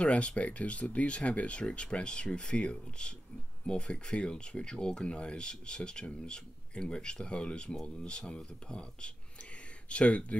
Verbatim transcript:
Another aspect is that these habits are expressed through fields, morphic fields, which organize systems in which the whole is more than the sum of the parts. So the